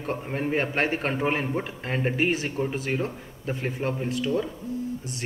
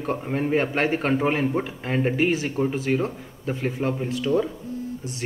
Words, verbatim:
when we apply the control input and D is equal to zero, the flip flop will store zero.